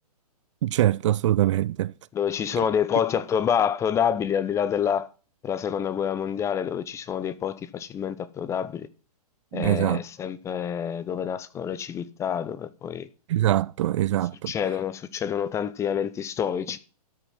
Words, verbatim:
certo, assolutamente. dove ci sono dei porti approba- approdabili al di là della, della seconda guerra mondiale, dove ci sono dei porti facilmente approdabili, è Esatto, sempre dove nascono le civiltà, dove poi esatto, esatto. succedono, succedono tanti eventi storici.